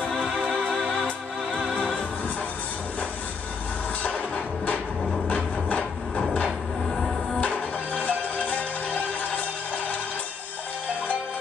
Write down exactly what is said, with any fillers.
(no speech)